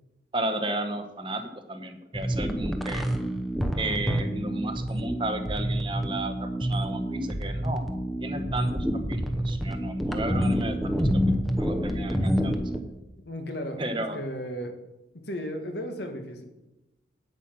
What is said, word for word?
para atraer a nuevos fanáticos también, porque eso es como que eh, lo más común cada vez que alguien le habla a otra persona de One Piece, que no, tiene tantos capítulos, yo no, no voy a ver un anime de tantos capítulos, luego terminan enganchándose. Claro, pero... es que, sí, debe ser difícil.